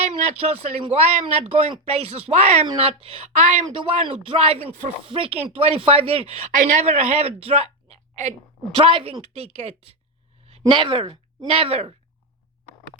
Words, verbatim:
I'm not hustling, why I'm not going places, why I'm not, I am the one who driving for freaking twenty-five years. I never have a, dri a driving ticket. Never, never.